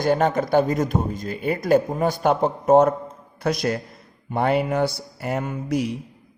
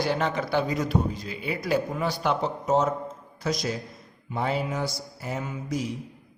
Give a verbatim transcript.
એના કરતાં વિરુદ્ધ હોવી જોઈએ. એટલે પુનઃસ્થાપક ટોર્ક થશે માઇનસ એમ બી